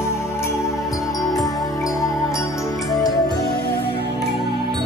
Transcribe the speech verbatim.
(no speech)